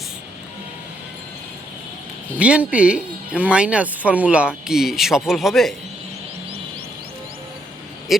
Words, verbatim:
BNP minus formula কি সফল হবে?